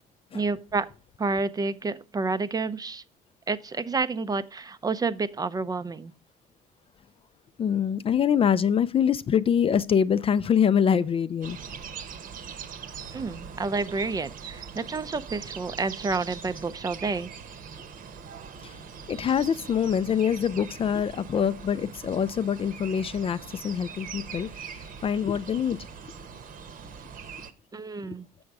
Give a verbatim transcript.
new pra- paradig- paradigms. It's exciting, but also a bit overwhelming. Hmm, I can imagine. My field is pretty uh, stable. Thankfully, I'm a librarian. Mm, a librarian. That sounds so peaceful and surrounded by books all day. It has its moments, and yes, the books are a perk, but it's also about information access and helping people find what they need. Mm.